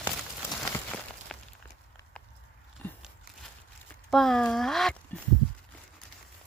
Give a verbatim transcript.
ปาด